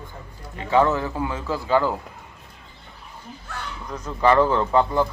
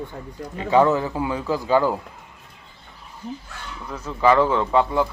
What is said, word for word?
গাঢ় এরকম মিউকাস গাঢ়, ওটা একটু গাঢ় করো, পাতলা